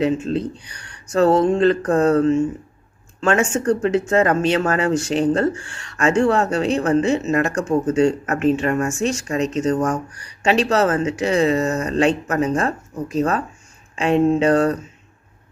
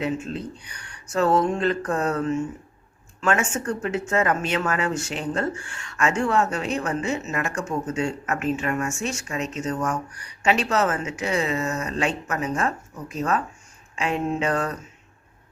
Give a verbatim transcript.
Instantly. So உங்களுக்கு மனசுக்கு பிடித்த ரம்மியமான விஷயங்கள் அதுவாகவே வந்து நடக்க போகுது அப்படின்ற மெசேஜ் கிடைக்குது. வா, கண்டிப்பாக வந்துட்டு லைக் பண்ணுங்கள், ஓகேவா? அண்டு